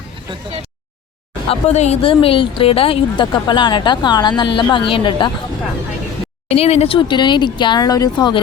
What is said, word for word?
അപ്പോൾ ഇത് മിലിറ്ററിയുടെ യുദ്ധക്കപ്പലാണ് കേട്ടോ. കാണാൻ നല്ല ഭംഗിയുണ്ട് കേട്ടോ. പിന്നെ ഇതിൻ്റെ ചുറ്റിനും ഇരിക്കാനുള്ള ഒരു സൗകര്യം